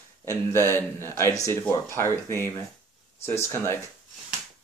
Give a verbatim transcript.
And then I just did it for a pirate theme. So it's kind of like